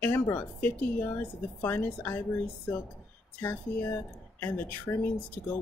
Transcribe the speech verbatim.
Anne brought fifty yards of the finest ivory silk taffeta and the trimmings to go